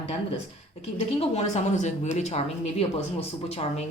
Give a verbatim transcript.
done this. The king, the king of wands is someone who's like really charming. Maybe a person was super charming